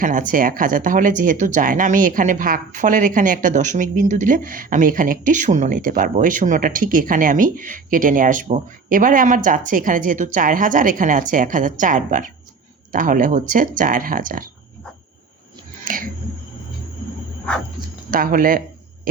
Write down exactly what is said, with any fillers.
এখানে আছে এক হাজার, তাহলে যেহেতু যায় না আমি এখানে ভাগফলের এখানে একটা দশমিক বিন্দু দিলে আমি এখানে একটি শূন্য নিতে পারবো। এই শূন্যটা ঠিক এখানে আমি কেটে নিয়ে আসবো। এবারে আমার যাচ্ছে এখানে যেহেতু চার হাজার, এখানে আছে এক হাজার চারবার, তাহলে হচ্ছে চার হাজার। তাহলে